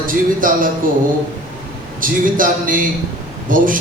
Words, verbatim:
జీవితాలకు జీవితాన్ని భవిష్యత్తు